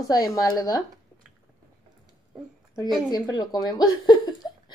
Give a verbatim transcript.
de Málaga, porque siempre lo comemos.